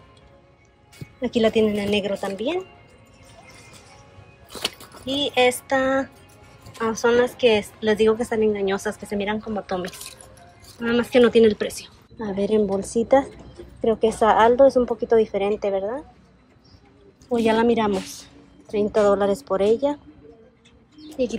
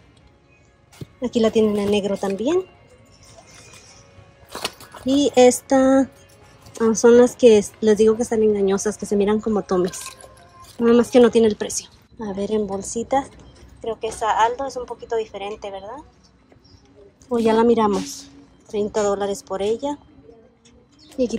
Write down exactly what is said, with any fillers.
Aquí la tienen en negro también. Y esta son las que les digo que están engañosas, que se miran como Tommy's. Nada más que no tiene el precio. A ver, en bolsitas. Creo que esa Aldo es un poquito diferente, ¿verdad? O ya la miramos. treinta dólares por ella. Y aquí